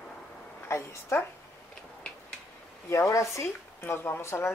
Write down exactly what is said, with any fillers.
Ahí está. Y ahora sí, nos vamos a la